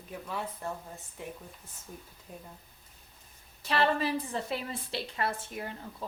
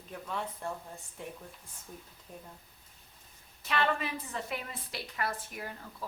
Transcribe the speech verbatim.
Get myself a steak with the sweet potato. Cattleman's is a famous steakhouse here in Oklahoma.